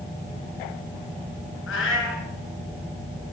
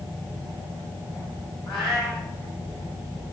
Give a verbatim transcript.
(no speech)